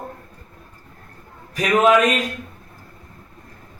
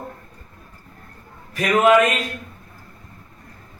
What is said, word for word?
ফেব্রুয়ারির